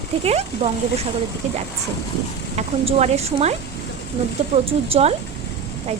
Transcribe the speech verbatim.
থেকে বঙ্গোপসাগরের দিকে যাচ্ছে। এখন জোয়ারের সময়, নদীতে প্রচুর জল, তাই